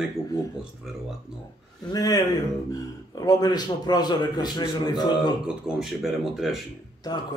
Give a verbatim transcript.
Neku glupost, verovatno. Ne, lomili smo prozore kad smo igrali fudbal. Kod komšije beremo trešnje. Tako je.